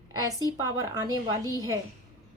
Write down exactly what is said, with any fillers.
ऐसी पावर आने वाली है